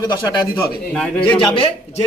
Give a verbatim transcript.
দশ হাজার টাকা দিতে হবে, যে যাবে যে